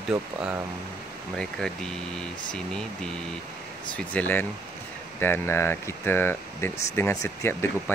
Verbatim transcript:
hidup um, mereka di sini di Switzerland, dan uh, kita dengan setiap degupan